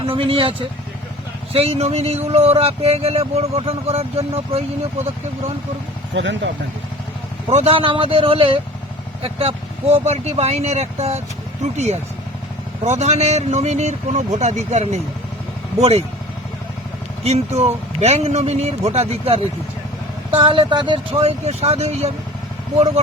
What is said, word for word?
Nominee আছে, সেই নমিনিগুলো ওরা পেয়ে গেলে বোর্ড গঠন করার জন্য প্রয়োজনীয় পদক্ষেপ গ্রহণ করবে। প্রধান তো আপনাদের প্রধান আমাদের হলে একটা কোঅপারেটিভ আইনের একটা ত্রুটি আছে, প্রধানের নমিনির কোনো ভোটাধিকার নেই বোর্ডে, কিন্তু ব্যাংক নমিনির ভোটাধিকার রেখেছে, তাহলে তাদের ছয়কে সাত হয়ে যাবে বোর্ড